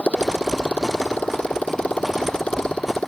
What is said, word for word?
(no speech)